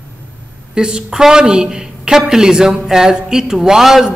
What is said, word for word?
this crony capitalism, as it was